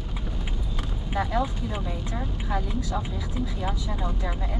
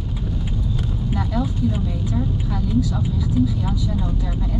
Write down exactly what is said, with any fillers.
Na elf kilometer ga linksaf richting Gyeangshanho Therme en